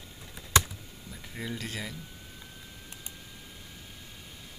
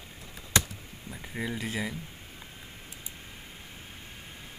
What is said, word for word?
material design,